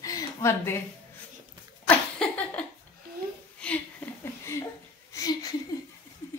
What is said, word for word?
मरदे